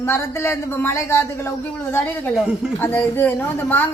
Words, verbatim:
மரத்துல இருந்து இப்ப மழை காத்துக்களை உக்கி விழுந்து தடி இருக்கല്ലോ அந்த இது இன்னும் இந்த மாங்க